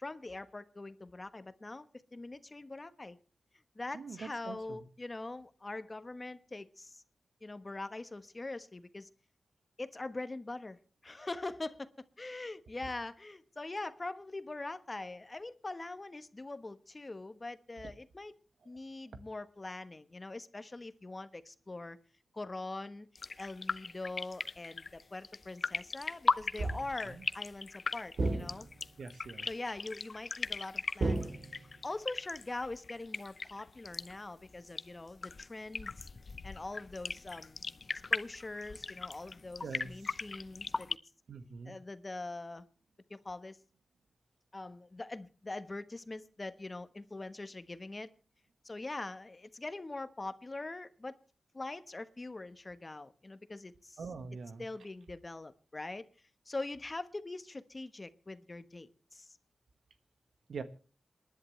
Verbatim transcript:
from the airport going to Boracay. But now, fifteen minutes, you're in Boracay. Mm, That's that's how, awesome. you know, our government takes, you know, Boracay so seriously because it's our bread and butter. Yeah. So yeah, probably Boracay. I mean, Palawan is doable too, but uh, it might need more planning, you know, especially if you want to explore Coron, El Nido, and the Puerto Princesa because they are islands apart, you know. Yes, yes. So yeah, you you might need a lot of planning. Also, Siargao is getting more popular now because of you know the trends and all of those um, exposures. You know all of those Yes. mainstreams that it's Mm-hmm. uh, the the what you call this um the ad- the advertisements that you know influencers are giving it. So yeah, it's getting more popular, but flights are fewer in Siargao, you know, because it's Oh, it's yeah. still being developed, right? So you'd have to be strategic with your dates. Yeah.